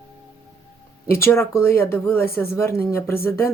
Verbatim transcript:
І вчора, коли я дивилася звернення президента,